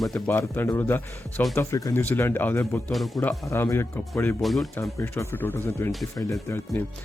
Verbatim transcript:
ಮತ್ತು ಭಾರತ ತಂಡ ವಿರುದ್ಧ ಸೌತ್ ಆಫ್ರಿಕಾ ನ್ಯೂಜಿಲೆಂಡ್ ಯಾವುದೇ ಬುತ್ತವರು ಕೂಡ ಆರಾಮಾಗಿ cup ಹೊಡಿಬೋದು champions trophy two thousand twenty five ಅಂತ ಹೇಳ್ತೀನಿ.